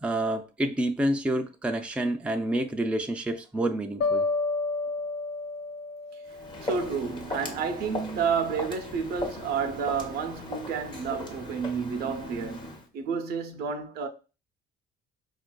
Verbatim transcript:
Uh, it deepens your connection and make relationships more meaningful. So true. And I think the bravest peoples are the ones who can love openly without fear. Ego says don't uh,